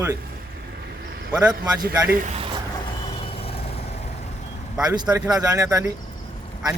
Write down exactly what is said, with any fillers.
परत माझी गाडी बावीस तारखेला जाळण्यात आली आणि